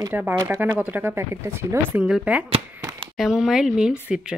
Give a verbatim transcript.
এটা বারো টাকা না কত টাকা প্যাকেটটা ছিল, single pack. Chamomile mint citrus.